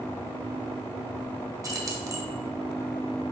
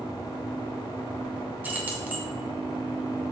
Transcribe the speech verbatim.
(no speech)